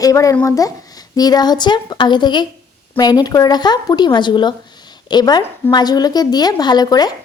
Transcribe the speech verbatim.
এবার এর মধ্যে দিয়ে দেওয়া হচ্ছে আগে থেকে ম্যারিনেট করে রাখা পুঁটি মাছগুলো। এবার মাছগুলোকে দিয়ে ভালো করে